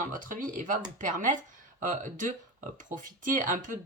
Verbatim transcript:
dans votre vie et va vous permettre euh, de euh, profiter un peu